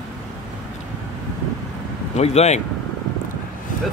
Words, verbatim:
What do you think?